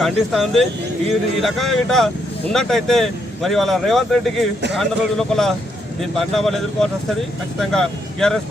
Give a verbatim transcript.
ఖండిస్తూ ఉంది. ఈ ఈ రకంగా గిట్ట ఉన్నట్టయితే మరి వాళ్ళ రేవంత్ రెడ్డికి రానున్న రోజుల లోపల దీని పరిణామాలు ఎదుర్కోవాల్సి వస్తుంది. ఖచ్చితంగా టీఆర్ఎస్